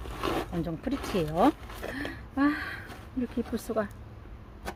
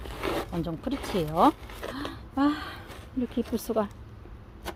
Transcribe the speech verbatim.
완전 프리티예요. 아, 이렇게 이쁠 수가.